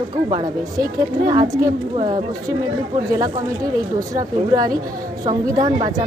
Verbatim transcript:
কেউ বাড়াবে। সেই ক্ষেত্রে আজকে পশ্চিম মেদিনীপুর জেলা কমিটির এই দোসরা ফেব্রুয়ারি সংবিধান বাঁচানো